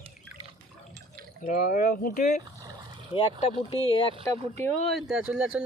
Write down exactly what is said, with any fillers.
পুঁটি একটা পুঁটি একটা পুঁটি ওই চলে চলে